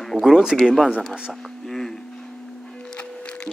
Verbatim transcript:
ubwo rero nsigaye mbanza nkasaka